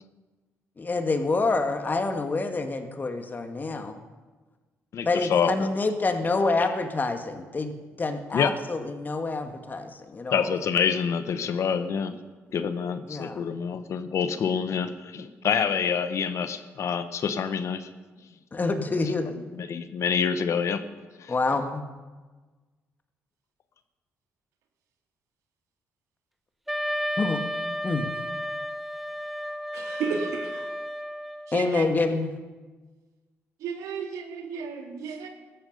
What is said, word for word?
Yeah, they were. I don't know where their headquarters are now. I think But the it, I mean, they've done no advertising. They've done Yeah. absolutely no advertising at all. That's what's amazing that they've survived. Yeah, given that it's like Yeah. word of mouth or old school. Yeah, I have a uh, E M S uh, Swiss Army knife Oh, do you? many many years ago. Yep. Wow. Hmm. Hey, Megan.